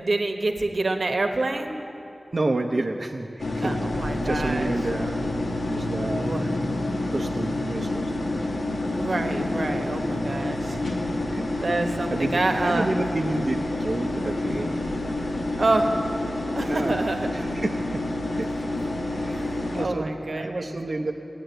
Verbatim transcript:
Didn't get to get on the airplane? No, I didn't. Oh my god. Just in the, just the first two years. Right, right. Oh my gosh. That's something I, I, uh, I didn't even did go to the plane. Oh. No. Oh my god. I was not in the